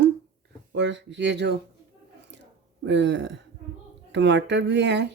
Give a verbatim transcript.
और ये जो टमाटर भी हैं